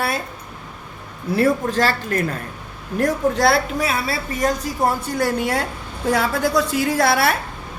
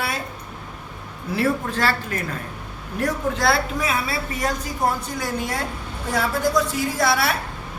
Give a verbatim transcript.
New project लेना है। New project में हमें पीएलसी कौन सी लेनी है, तो यहाँ पे देखो सीरीज आ रहा है